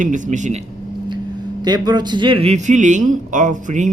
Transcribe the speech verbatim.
মেশিনে। তো এরপর হচ্ছে যে রিফিলিং অফ রিং